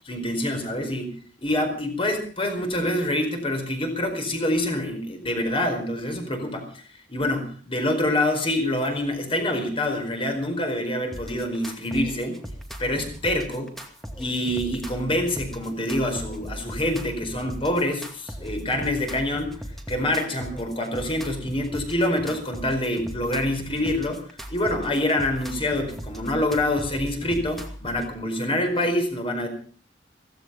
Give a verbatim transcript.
su intención, ¿sabes? Y, y, a- y puedes, puedes muchas veces reírte, pero es que yo creo que sí lo dicen de verdad, entonces eso preocupa. Y bueno, del otro lado sí, lo han ina- está inhabilitado, en realidad nunca debería haber podido ni inscribirse, pero es terco y, y convence, como te digo, a su, a su gente, que son pobres, eh, carnes de cañón, que marchan por cuatrocientos, quinientos kilómetros con tal de lograr inscribirlo. Y bueno, ayer han anunciado que como no ha logrado ser inscrito, van a convulsionar el país, no van a